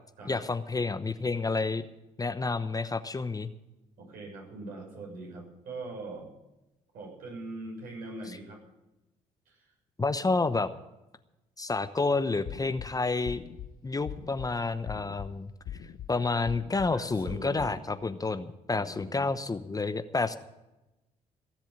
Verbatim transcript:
อยากฟังเพลงอ่ะมีเพลงอะไรแนะนำไหมครับช่วงนี้โอเคครับคุณบาสสวัสดีครับก็ขอเป็นเพลงแนวไหนดีครับบ้าชอบแบบสากลหรือเพลงไทยยุคประมาณเอ่มประมาณเก้าแปดศูนย์ก็ศูนย์ได้ครับคุณต้นแปดศูนย์เก้าศูนย์เลยแปด